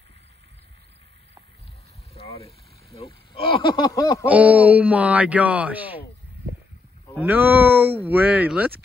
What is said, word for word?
Got it. Nope. Oh, oh my gosh. No way. Let's